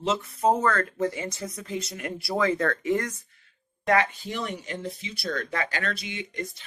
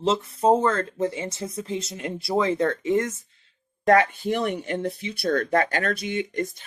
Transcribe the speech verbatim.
look forward with anticipation and joy. There is that healing in the future. That energy is